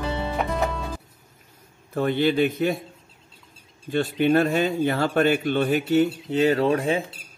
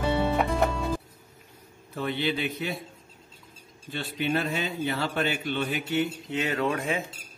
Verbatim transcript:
तो ये देखिए जो स्पिनर है, यहाँ पर एक लोहे की ये रोड है